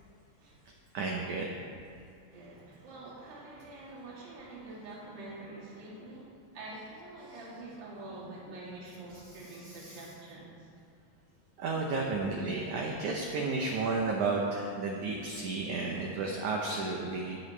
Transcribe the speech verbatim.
I am good. Well, have you been watching any good documentaries lately? I feel like I've hit a wall with my visual series suggestions. Oh, definitely. I just finished one about the deep sea and it was absolutely